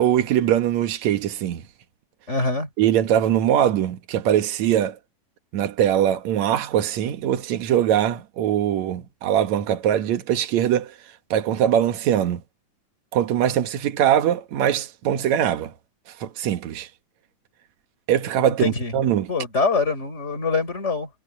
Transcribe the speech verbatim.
ou equilibrando no skate, assim. Aham. Ele entrava no modo que aparecia na tela um arco assim, e você tinha que jogar o, a alavanca para direita e para esquerda para ir contrabalanceando. Quanto mais tempo você ficava, mais pontos você ganhava. F- Simples. Eu ficava Entendi. tentando. Pô, da hora, não, eu não lembro não.